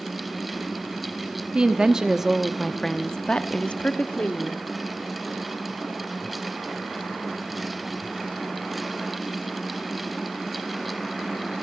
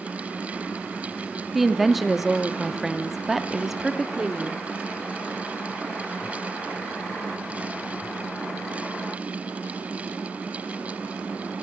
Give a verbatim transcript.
The invention is old, my friends, but it is perfectly new.